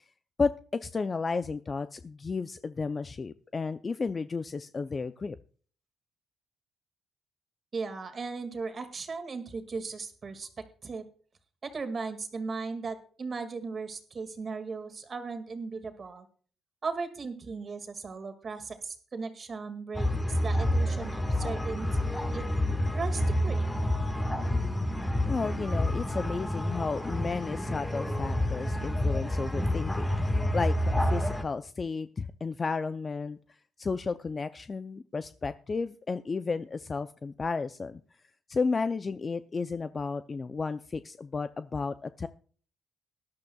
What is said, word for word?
But externalizing thoughts gives them a shape and even reduces their grip. Yeah, and interaction introduces perspective. It reminds the mind that imagined worst case scenarios aren't inevitable. Overthinking is a solo process. Connection breaks the illusion of certainty it tries to create. Well, you know, it's amazing how many subtle factors influence overthinking, like physical state, environment, social connection, perspective, and even a self comparison. So managing it isn't about, you know, one fix, but about a